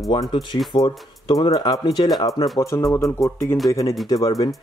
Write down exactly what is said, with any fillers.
One two three four. তো বন্ধুরা আপনি চাইলে আপনার পছন্দ মতন কোডটি কিন্তু এখানে দিতে পারবেন।